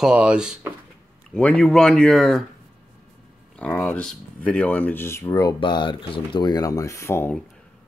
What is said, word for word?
Because when you run your, I don't know, this video image is real bad because I'm doing it on my phone.